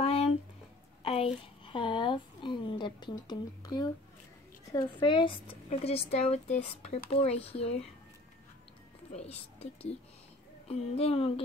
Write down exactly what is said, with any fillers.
slime I have and the pink and the blue. So first we're gonna start with this purple right here, very sticky, and then we're